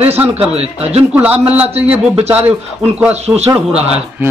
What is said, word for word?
परेशान कर देता है। जिनको लाभ मिलना चाहिए वो बेचारे उनको शोषण हो रहा है।